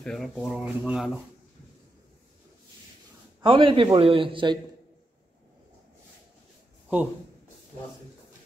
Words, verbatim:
Pero puro mga ano. How many people you inside? Who?